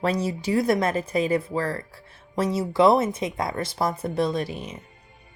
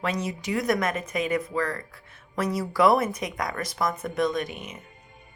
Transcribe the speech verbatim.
when you do the meditative work, when you go and take that responsibility,